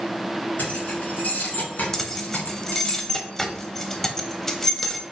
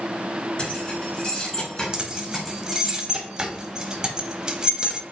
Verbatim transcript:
(no speech)